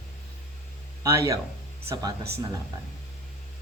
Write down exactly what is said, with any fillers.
Ayaw sa patas na laban.